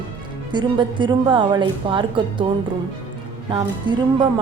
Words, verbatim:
திரும்ப திரும்ப அவளை பார்க்க தோன்றும். நாம் திரும்ப